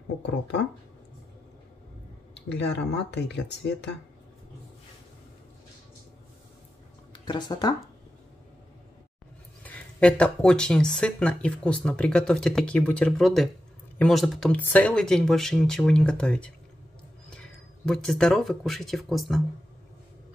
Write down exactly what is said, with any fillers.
укропа для аромата и для цвета. Красота! Это очень сытно и вкусно. Приготовьте такие бутерброды, и можно потом целый день больше ничего не готовить. Будьте здоровы, кушайте вкусно.